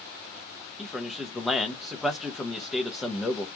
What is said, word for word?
He furnishes the land, sequestered from the estate of some noble